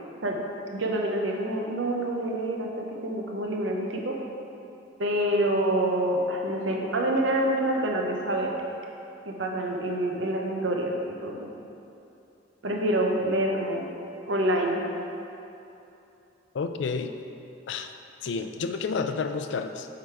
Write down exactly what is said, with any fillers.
Yo también lo haría como, no, no voy a leer hasta que tenga como el libro físico, pero ay, no sé, a mí me dan muchas ganas de saber qué pasa en, en- en las historias, entonces prefiero leer como online. Ok. Sí, yo creo que me va a tocar buscarlos.